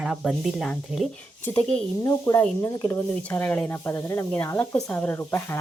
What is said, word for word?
ಹಣ ಬಂದಿಲ್ಲ ಅಂಥೇಳಿ. ಜೊತೆಗೆ ಇನ್ನೂ ಕೂಡ ಇನ್ನೊಂದು ಕೆಲವೊಂದು ವಿಚಾರಗಳೇನಪ್ಪ ಅಂತಂದರೆ ನಮಗೆ ನಾಲ್ಕು ಸಾವಿರ ರೂಪಾಯಿ ಹಣ